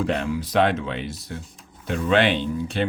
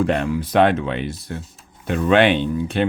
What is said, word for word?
them sideways. The rain came